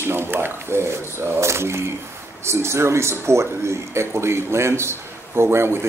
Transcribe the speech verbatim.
on Black Affairs. Uh, we sincerely support the Equity Lens program within